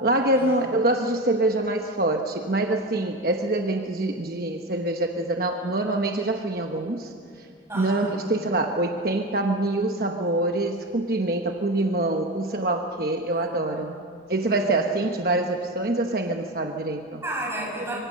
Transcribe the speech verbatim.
Lager, não, eu gosto de cerveja mais forte, mas assim, esses eventos de, de cerveja artesanal, normalmente eu já fui em alguns. Normalmente tem, sei lá, oitenta mil sabores, com pimenta, com limão, com sei lá o quê, eu adoro. Esse vai ser assim, de várias opções, ou você ainda não sabe direito? Cara, eu